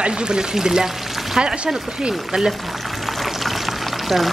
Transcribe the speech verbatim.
على الجبن الحمد لله. هذا عشان الطحين غلفها.